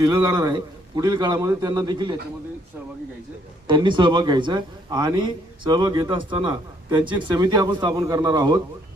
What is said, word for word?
दिलं जाणार आहे. पुढील काळामध्ये त्यांना देखील याच्यामध्ये सहभागी घ्यायचं त्यांनी सहभाग घ्यायचा आणि सहभाग घेत असताना त्यांची एक समिती आपण स्थापन करणार आहोत.